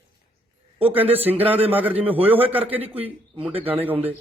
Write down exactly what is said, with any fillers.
ਉਹ ਕਹਿੰਦੇ ਸਿੰਗਰਾਂ ਦੇ ਮਗਰ ਜਿਵੇਂ ਹੋਏ ਹੋਏ ਕਰਕੇ ਨਹੀਂ ਕੋਈ ਮੁੰਡੇ ਗਾਣੇ ਗਾਉਂਦੇ।